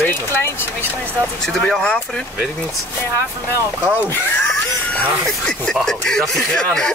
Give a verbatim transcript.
Een kleintje, misschien is dat iets. Zit er bij jou haver in? Weet ik niet. Nee, havermelk. Oh! Wauw, ik dacht die granen.